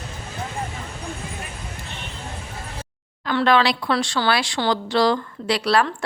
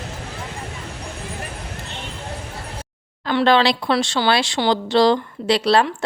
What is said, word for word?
আমরা অনেকক্ষণ সময় সমুদ্র দেখলাম।